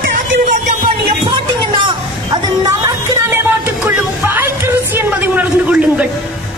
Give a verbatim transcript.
அதிமுக ஜம்பா நீங்க போட்டீங்கன்னா அது நமக்கு நாமே போட்டுக் கொள்ளும் வாய்க்கரிசி என்பதை உணர்ந்து கொள்ளுங்கள்.